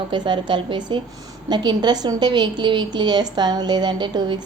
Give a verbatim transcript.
ఒకేసారి కలిపేసి నాకు ఇంట్రెస్ట్ ఉంటే వీక్లీ వీక్లీ చేస్తాను, లేదంటే టూ వీక్స్